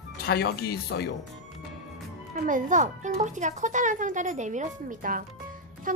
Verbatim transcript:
자, 여기 있어요. 하면서 행복씨가 커다란 상자를 내밀었습니다.